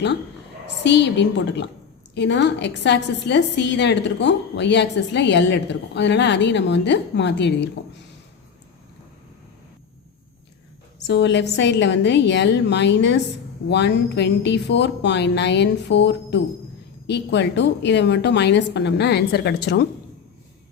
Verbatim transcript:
C இப்படின்னு போட்டுக்கலாம். ஏன்னா எக்ஸ் ஆக்சிஸில் சி தான் எடுத்திருக்கோம், ஒய் ஆக்சிஸில் எல் எடுத்திருக்கோம். அதனால் அதையும் நம்ம வந்து மாற்றி எழுதியிருக்கோம். ஸோ லெஃப்ட் சைடில் வந்து L minus one twenty four point nine four two equal to இதை மட்டும் மைனஸ் பண்ணோம்னா ஆன்சர் கிடச்சிரும்.